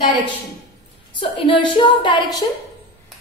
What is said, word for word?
direction. So inertia of direction,